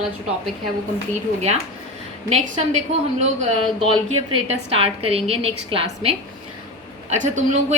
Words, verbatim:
जो टॉपिक है वो कंप्लीट हो गया। नेक्स्ट हम देखो हम लोग गोल्गी ऑपरेटर स्टार्ट करेंगे नेक्स्ट क्लास में। अच्छा तुम लोगों को